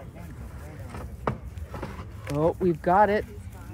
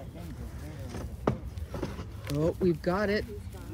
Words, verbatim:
Oh, we've got it.